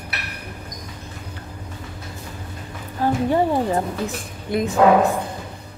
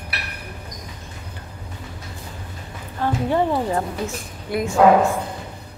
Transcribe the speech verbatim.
Um, yeah, yeah, yeah. Please, please, please.